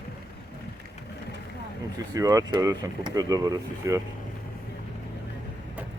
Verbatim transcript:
Usisivač, ovdje sam kupio dobar usisivač.